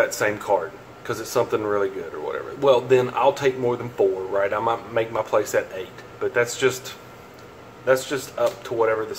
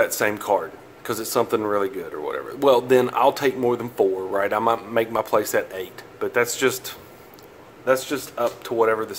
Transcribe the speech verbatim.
that same card because it's something really good or whatever, well, then I'll take more than four, right? I might make my place at eight, but that's just that's just up to whatever the